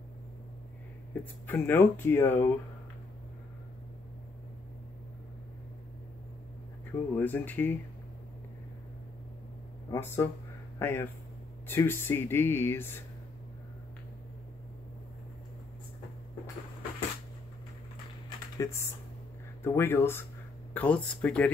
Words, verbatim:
It's Pinocchio. Cool, isn't he? Also, I have two C Ds. It's The Wiggles, Cold Spaghetti